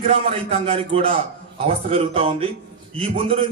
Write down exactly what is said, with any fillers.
గ్రామ రైతాంగానికి కూడా అవస్థ కలుగుతా ఉంది. ఈ ముందు